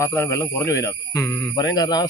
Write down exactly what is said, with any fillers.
മാത്രമാണ് വെള്ളം കുറഞ്ഞു അതിനകത്ത് പറയാൻ കാരണം ആ